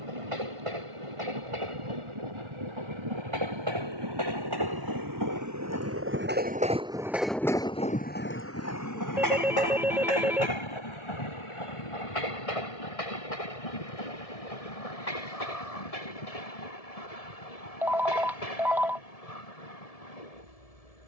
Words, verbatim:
(no speech)